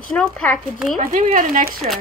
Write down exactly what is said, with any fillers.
Additional packaging. I think we got an extra.